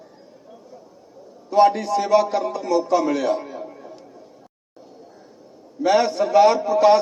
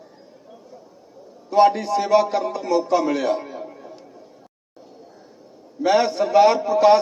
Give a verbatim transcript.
ਤੁਹਾਡੀ ਸੇਵਾ ਕਰਨ ਦਾ ਮੌਕਾ ਮਿਲਿਆ। मैं सरदार प्रकाश